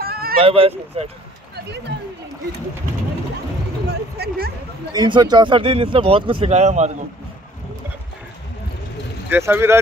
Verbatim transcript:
Bye bye sunset. तीन सौ चौसठ दिन इसने बहुत कुछ सिखाया हमारे को। जैसा भी रहा